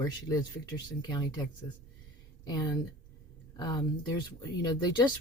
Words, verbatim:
where she lives, Victorson County, Texas. And um, there's, you know, they just